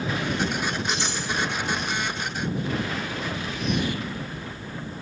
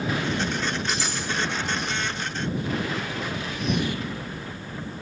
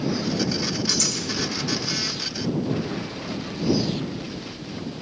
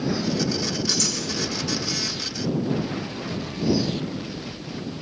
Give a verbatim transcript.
(no speech)